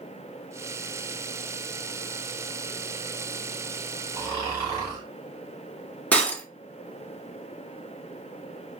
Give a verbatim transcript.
(no speech)